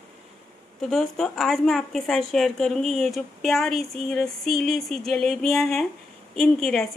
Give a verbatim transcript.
तो दोस्तों आज मैं आपके साथ शेयर करूंगी ये जो प्यारी सी रसीली सी जलेबियां हैं, इनकी रेसिपी।